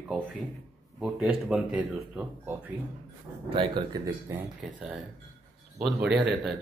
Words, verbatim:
Coffee बहुत test बनती है दोस्तों। कॉफ़ी ट्राई करके देखते हैं कैसा है, बहुत बढ़िया रहता है।